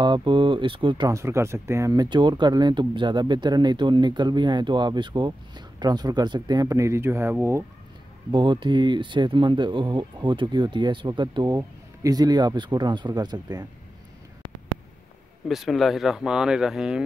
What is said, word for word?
आप इसको ट्रांसफ़र कर सकते हैं। मैच्योर कर लें तो ज़्यादा बेहतर है, नहीं तो निकल भी आए तो आप इसको ट्रांसफ़र कर सकते हैं। पनीरी जो है वो बहुत ही सेहतमंद हो, हो चुकी होती है इस वक्त, तो इजीली आप इसको ट्रांसफ़र कर सकते हैं। बिस्मिल्लाहिर्रहमानिर्रहीम।